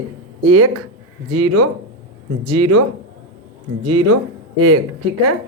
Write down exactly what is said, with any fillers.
एक zero zero zero एक, ठीक है।